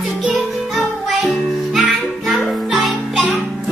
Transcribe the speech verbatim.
to give away and come right back.